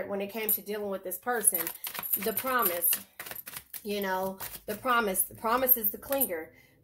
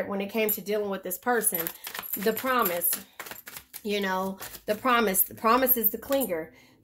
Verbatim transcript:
when it came to dealing with this person. The promise, you know, the promise. The promise is the clinger.